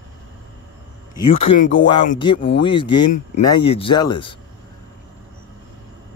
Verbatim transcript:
You couldn't go out and get what we was getting. Now you're jealous.